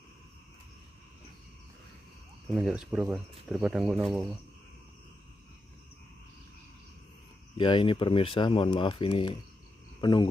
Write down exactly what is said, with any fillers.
menjaluk sepura bal daripada nggak apa-apa. Ya ini pemirsa, mohon maaf ini penunggu